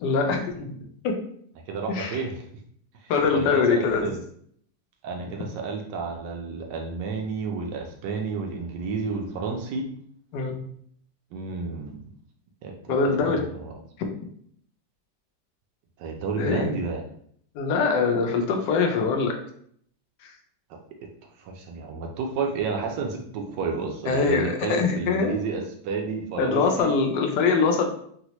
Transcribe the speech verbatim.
لا. احنا كده رحنا فين؟ فاضل انا كده دوري كده سألت بس. انا كده سألت على الألماني والأسباني والإنجليزي والفرنسي. مم. امم كل فاضل دوري. ده. طيب الدوري ايه؟ الهولندي ده. لا، ده في التوب فايف بقول لك. طب ايه التوب فايف؟ ثانية، هما التوب فايف ايه؟ انا حاسس إن نسيت التوب فايف اصلا، احنا ايوه. بنتكلم في انجليزي اسباني اللي وصل، فرنسي. الفريق اللي وصل